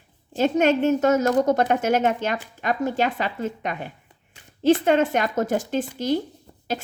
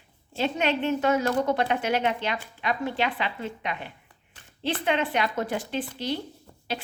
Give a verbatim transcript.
एक ना एक दिन तो लोगों को पता चलेगा कि आप आप में क्या सात्विकता है। इस तरह से आपको जस्टिस की